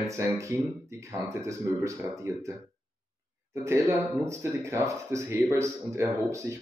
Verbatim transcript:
während sein Kinn die Kante des Möbels radierte. Der Teller nutzte die Kraft des Hebels und erhob sich